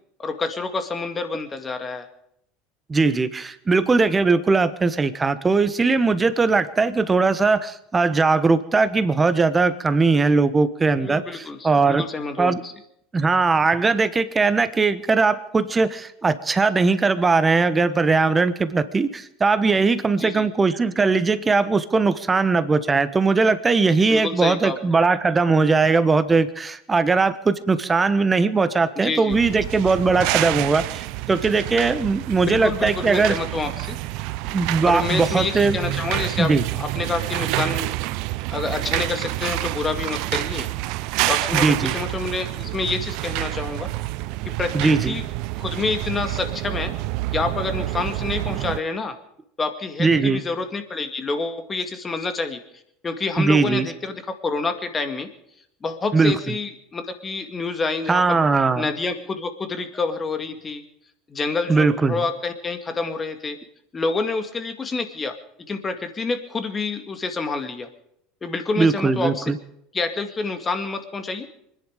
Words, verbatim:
और कचरों का समुंदर बनता जा रहा है। जी, जी। बिल्कुल देखिए, बिल्कुल आपने सही कहा, तो इसीलिए मुझे तो लगता है कि थोड़ा-सा अ, जागरूकता की बहुत ज़्यादा कमी है लोगों के हुँ, अंदर बिल्कुल, और बिल्कुल सहमत हूँ अब आपसे। हाँ, अगर देखिए क्या है ना कि अगर आप कुछ अच्छा नहीं कर पा रहे हैं अगर पर्यावरण के प्रति, तो आप यही कम जी, से कम जी। कोशिश कर लीजिए कि आप उसको नुकसान ना पहुँचाएँ। तो मुझे लगता है यही बिल्कुल एक सही बहुत कहा एक आपने। बड़ा कदम हो जाएगा, बहुत एक अगर आप कुछ नुकसान भी नहीं पहुँचाते हैं, जी, तो जी। भी देखिए बहुत बड़ा कदम होगा। क्योंकि देखिए उम, मुझे बिल्कुल, लगता है बिल्कुल, कि मैं अगर सहमत हूँ आपसे बा और मैं इसमें ये बहुत चीज़ कहना चाहूँगा जैसे आप जी। आपने कहा कि नुकसान अगर अच्छा नहीं कर सकते हैं, तो बुरा भी मत करिए। बाकी मैं जी, बिल्कुल जी। सहमत हूँ, मैं इसमें ये चीज़ कहना चाहूँगा कि जी, प्रकृति जी। खुद में इतना सक्षम है कि आप अगर नुकसान उसे नहीं पहुँचा रहे हैं ना, तो आपकी हेल्प जी, की भी जी। ज़रूरत नहीं पड़ेगी। लोगों को ये चीज़ समझना चाहिए क्योंकि हम जी, लोगों ने जी। अधिकतर देखा कोरोना के टाइम में, बहुत सी ऐसी बिल्कुल। मतलब कि न्यूज़ आई जहाँ पर हाँ। नदियाँ खुद ब खुद रिकवर हो रही थी, जंगल बिल्कुल। जो-थोड़ा कहीं-कहीं खत्म हो रहे थे। लोगों ने उसके लिए कुछ नहीं किया, लेकिन प्रकृति ने खुद भी उसे सँभाल लिया। तो बिल्कुल मैं बिल्कुल, सहमत हूँ आपसे बिल्कुल। कि एटलीस्ट उसे नुकसान मत पहुँचाइए।